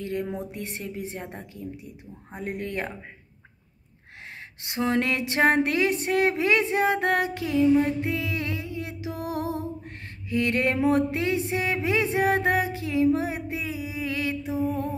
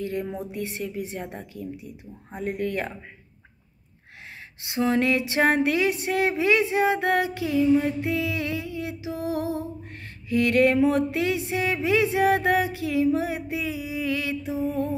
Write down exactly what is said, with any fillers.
हीरे मोती से भी ज़्यादा कीमती तू। हालेलुया। सोने चांदी से भी ज़्यादा कीमती तू, हीरे मोती से भी ज़्यादा कीमती तू।